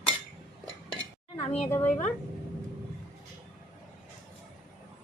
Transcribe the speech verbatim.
নামিয়ে দেবো এবার।